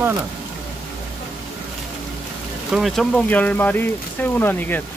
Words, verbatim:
만 원. 그러면 전복 열 마리, 새우는 이게